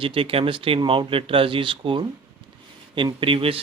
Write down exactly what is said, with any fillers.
G T Chemistry in Mount Literacy School. In previous